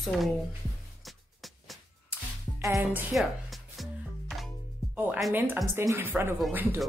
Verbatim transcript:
So, and here, oh, I meant I'm standing in front of a window.